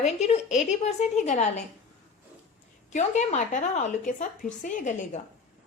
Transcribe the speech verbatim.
Seventy two eighty percent ही गला लें, क्योंकि मटर और आलू के साथ फिर से ये गलेगा।